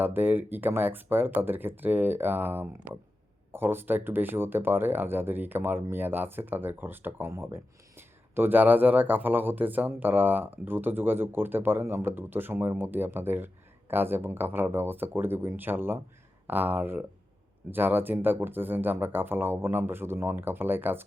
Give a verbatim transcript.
যাদের ইকামা এক্সপায়ার তাদের ক্ষেত্রে খরচটা একটু বেশি হতে পারে, আর যাদের ইকামার মেয়াদ আছে তাদের খরচটা কম হবে। তো যারা যারা কাফালা হতে চান তারা দ্রুত যোগাযোগ করতে পারেন, আমরা দ্রুত সময়ের মধ্যে আপনাদের কাজ এবং কাফালার ব্যবস্থা করে দেবো ইনশাআল্লাহ। আর যারা চিন্তা করতেছেন যে আমরা কাফালা হব না, আমরা শুধু নন কাফালায় কাজ